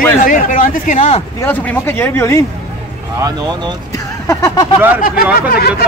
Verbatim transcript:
Bien, Javier, pero antes que nada, dígale a su primo que lleve el violín. Ah, no, no. Le va a conseguir otra.